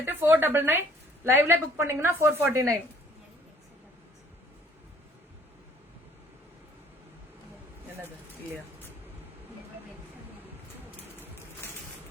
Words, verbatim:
Four double nine லைவ்ல book பண்ணீங்கன்னா four forty nine. என்னது இல்லையா